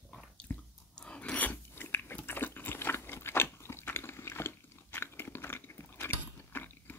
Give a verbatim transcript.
(no speech)